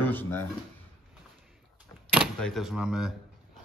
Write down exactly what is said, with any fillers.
Różne. Tutaj też mamy